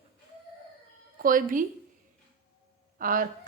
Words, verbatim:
कोई भी और